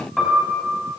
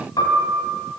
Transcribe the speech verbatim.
(no speech)